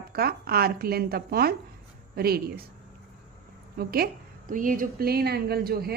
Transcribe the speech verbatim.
आपका arc length upon radius. Okay, तो ये जो प्लेन एंगल जो है